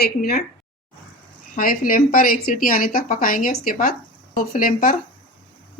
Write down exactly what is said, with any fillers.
एक minute high flame पर एक सीटी आने तक पकाएंगे। उसके बाद लो फ्लेम पर